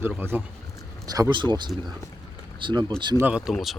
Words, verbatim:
들어가서 잡을 수가 없습니다. 지난번 집 나갔던 것처럼.